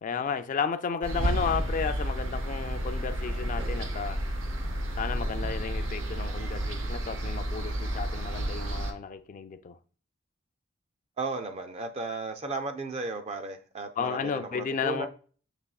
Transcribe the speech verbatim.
Kaya nga, eh. Salamat sa magandang ano, ah, pre, ah, sa magandang conversation natin at, ah, sana maganda rin yung epekto ng conversation na 'to at may mapulot din sa ating maganda yung mga nakikinig nito. Oo naman at, ah, salamat din sa'yo pare at Oh, marami rin ano, akong puwede na lang natutunan.